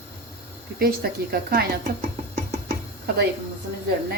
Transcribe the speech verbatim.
Bir beş dakika kaynatıp kadayıfımızın üzerine